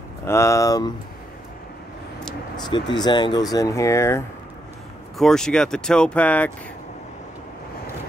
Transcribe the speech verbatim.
Um, let's get these angles in here. Of course, you got the tow pack.